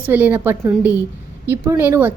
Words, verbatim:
వెళ్ళినప్పటి నుండి ఇప్పుడు నేను